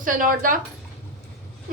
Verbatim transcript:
Sen orada.